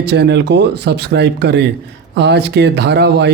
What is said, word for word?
Channel को subscribe करें। आज के धारावाहिक